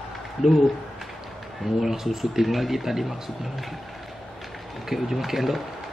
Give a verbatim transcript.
Aduh, mau langsung syuting lagi tadi maksudnya. Oke, ujung pakai endok.